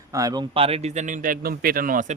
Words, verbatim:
এবং পাড়ের ডিজাইনটা একদম পেটানো আছে,